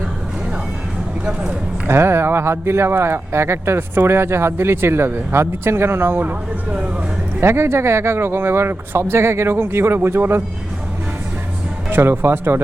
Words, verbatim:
হ্যাঁ, আবার হাত দিলে আবার এক একটা স্টোরে আছে হাত দিলেই চেল্লাবে। হাত দিচ্ছেন কেন না বলে? এক এক জায়গায় এক এক রকম, এবার সব জায়গায় কীরকম কী করে বুঝবো বলো? চলো ফার্স্ট অর্ডার